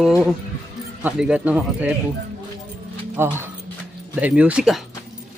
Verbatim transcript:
Oh, mabigat na mga katepo. Ah, dahil music ah.